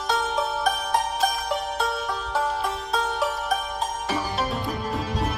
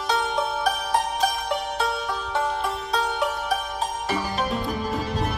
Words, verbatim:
(no speech)